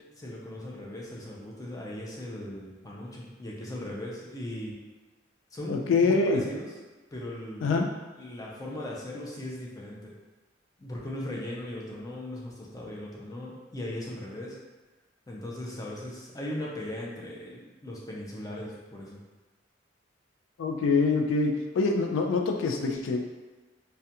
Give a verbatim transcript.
Se lo conoce al revés, el salbute ahí es el panucho y aquí es al revés. Y son Ok. muy parecidos, pero el- Ajá. la forma de hacerlo sí es diferente. Porque uno es relleno y el otro no, uno es más tostado y el otro no, y ahí es al revés. Entonces a veces hay una pelea entre los peninsulares por eso. Ok, ok. Oye, no, no- noto que, este, que